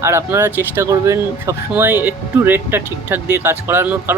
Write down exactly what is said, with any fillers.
আর আপনারা চেষ্টা করবেন সবসময় একটু রেটটা ঠিকঠাক দিয়ে কাজ করানোর, কারণ